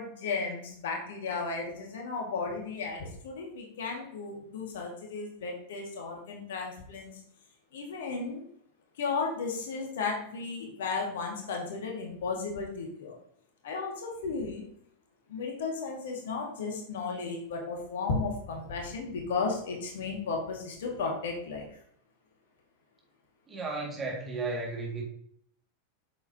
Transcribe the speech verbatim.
Germs, bacteria, viruses, and our body reacts. Today, we can go do surgeries, blood tests, organ transplants, even cure diseases that we were once considered impossible to cure. I also feel medical science is not just knowledge but a form of compassion because its main purpose is to protect life. Yeah, exactly. I agree with